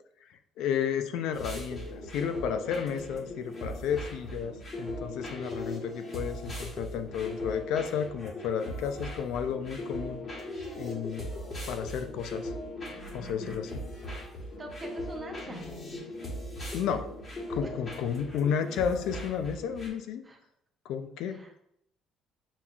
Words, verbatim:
Eh, es una herramienta, sirve para hacer mesas, sirve para hacer sillas, entonces es una herramienta que puedes encontrar tanto dentro de casa como fuera de casa, es como algo muy común eh, para hacer cosas, vamos a decirlo así. ¿Tu objeto es un hacha? No, ¿con, con, con un hacha haces una mesa o algo así? ¿Con qué?